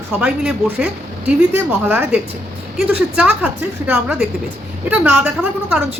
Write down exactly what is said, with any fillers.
সবাই মিলে বসে টিভিতে মহালয়া দেখছে, কিন্তু সে চা খাচ্ছে সেটা আমরা দেখতে পেয়েছি। এটা না দেখাবার কোনো কারণ ছিল